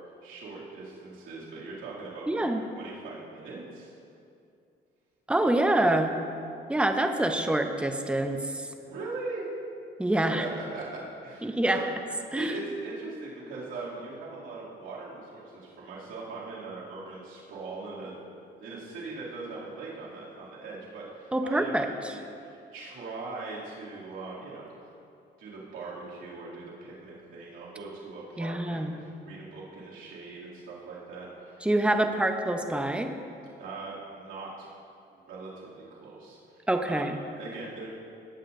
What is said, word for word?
short distances, but you're talking about like Yeah. twenty-five minutes? Oh, yeah. Yeah, that's a short distance. Really? Yeah. Yes. It's interesting because, um, you have a lot of water resources. For myself, I'm in a urban sprawl in a in a city that does have a lake on the on the edge, but Oh, I perfect. never try to, um, you know, do the barbecue or do the picnic thing. I'll go to a park Yeah. and read a book in the shade and stuff like that. Do you have a park close by? Uh, not relatively close. Um, Okay. Again, there